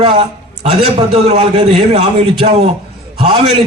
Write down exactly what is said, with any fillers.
అదే పద్ధతిలో వాళ్ళకైతే ఏమి హామీలు ఇచ్చామో హామీలు